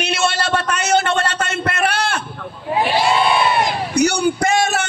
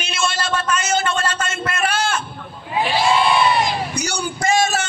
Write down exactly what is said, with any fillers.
Niniwala ba tayo na wala tayong pera? Yung pera